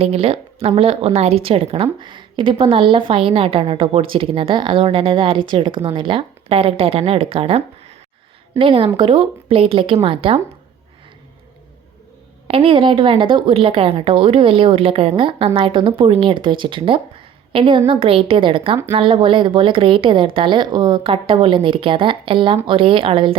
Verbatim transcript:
അല്ലെങ്കിൽ നമ്മൾ ഒന്ന് അരിച്ചെടുക്കണം. ഇതിപ്പോൾ നല്ല ഫൈനായിട്ടാണ് കേട്ടോ പൊടിച്ചിരിക്കുന്നത്, അതുകൊണ്ട് തന്നെ ഇത് അരിച്ചെടുക്കുന്നൊന്നുമില്ല, ഡയറക്റ്റായിട്ട് തന്നെ എടുക്കുകയാണ്. ഇതിനെ നമുക്കൊരു പ്ലേറ്റിലേക്ക് മാറ്റാം. ഇനി ഇതിനായിട്ട് വേണ്ടത് ഉരുളക്കിഴങ്ങ് കേട്ടോ. ഒരു വലിയ ഉരുളക്കിഴങ്ങ് നന്നായിട്ടൊന്ന് പുഴുങ്ങിയെടുത്ത് വെച്ചിട്ടുണ്ട്. ഇനി ഇതൊന്ന് ഗ്രേറ്റ് ചെയ്തെടുക്കാം. നല്ലപോലെ ഇതുപോലെ ഗ്രേറ്റ് ചെയ്തെടുത്താൽ കട്ട പോലെ ഒന്നും ഇരിക്കാതെ എല്ലാം ഒരേ അളവിൽ